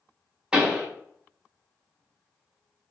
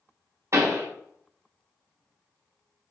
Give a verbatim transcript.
(no speech)